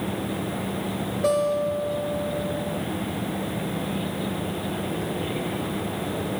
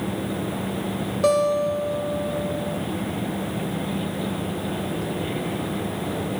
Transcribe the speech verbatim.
(no speech)